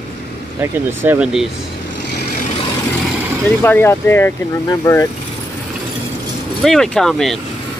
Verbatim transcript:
back in the seventies. If anybody out there can remember it, leave a comment.